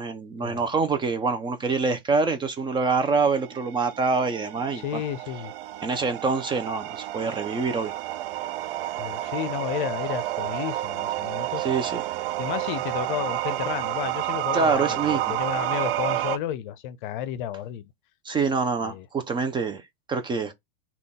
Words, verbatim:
nos enojamos porque, bueno, uno quería el Scar, entonces uno lo agarraba, el otro lo mataba y demás. Y, sí, bueno, sí. En ese entonces no, no se podía revivir, obvio. Sí, no, era, era jodidísimo. Sí, sí. Además si te tocaba con gente random, bueno, yo siempre jugaba. Claro, eso mismo. Tenía unos amigos que jugaban solo y lo hacían cagar y era horrible. Sí, no, no, no. Eh, Justamente creo que